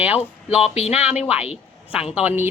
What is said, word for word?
แล้วรอปีหน้าไม่ไหวสั่งตอนนี้